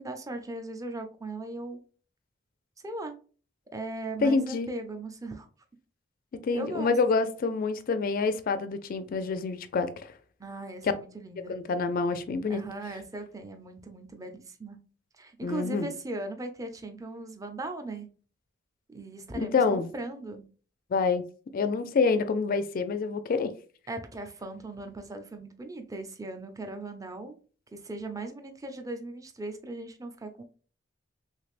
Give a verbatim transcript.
dá sorte. Aí, às vezes eu jogo com ela e eu, sei lá, é mais Entendi, apego emocional. Eu entendi. Mas eu gosto. gosto muito também a espada do Champions de dois mil e vinte e quatro. Ah, Que essa é ela muito brilha linda. quando tá na mão, acho bem bonito. Aham, essa eu tenho, é muito, muito belíssima. Inclusive, Uhum. esse ano vai ter a Champions Vandal, né? E estaremos Então, comprando. vai. Eu não sei ainda como vai ser, mas eu vou querer. É, porque a Phantom do ano passado foi muito bonita. Esse ano eu quero a Vandal que seja mais bonita que a de dois mil e vinte e três pra gente não ficar com